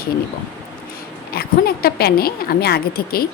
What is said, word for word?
খেয়ে নেব। এখন একটা প্যানে আমি আগে থেকেই